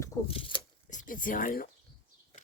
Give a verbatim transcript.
куртку спеціально.